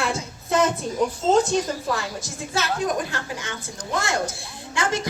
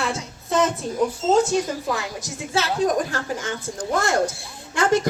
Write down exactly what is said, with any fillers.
had thirty or forty of them flying, which is exactly what would happen out in the wild. Now, because